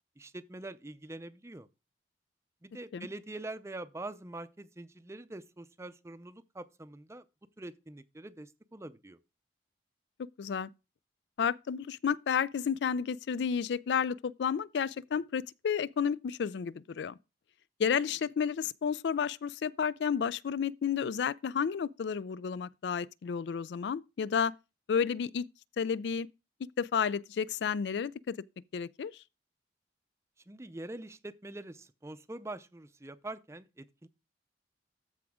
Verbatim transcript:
İşletmeler ilgilenebiliyor. Bir de Peki. belediyeler veya bazı market zincirleri de sosyal sorumluluk kapsamında bu tür etkinliklere destek olabiliyor. Çok güzel. Parkta buluşmak ve herkesin kendi getirdiği yiyeceklerle toplanmak gerçekten pratik ve ekonomik bir çözüm gibi duruyor. Yerel işletmelere sponsor başvurusu yaparken başvuru metninde özellikle hangi noktaları vurgulamak daha etkili olur o zaman? Ya da böyle bir ilk talebi ilk defa ileteceksen nelere dikkat etmek gerekir? Şimdi yerel işletmelere sponsor başvurusu yaparken etkin